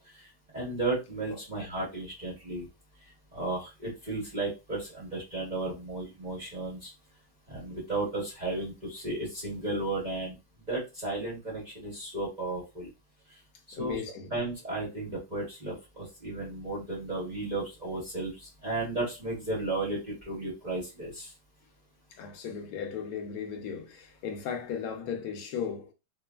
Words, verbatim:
and that melts my heart instantly. Uh, it feels like pets understand our mo- emotions and without us having to say a single word, and that silent connection is so powerful. So Amazing. sometimes I think the pets love us even more than the we love ourselves, and that makes their loyalty truly priceless. Absolutely. I totally agree with you. In fact, the love that they show